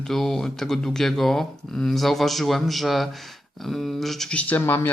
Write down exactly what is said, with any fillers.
tego długiego zauważyłem, że rzeczywiście mam